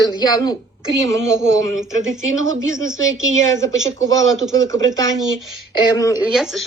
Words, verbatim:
Я, ну, крім мого традиційного бізнесу, який я започаткувала тут в Великобританії, я